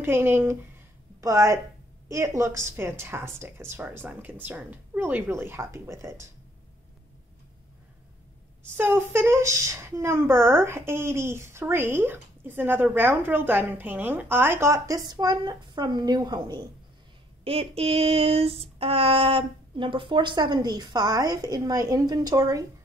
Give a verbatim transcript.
painting, but it looks fantastic as far as I'm concerned. Really, really happy with it. So finish number eighty-three is another round drill diamond painting. I got this one from New Homey. It is uh, number four seventy-five in my inventory.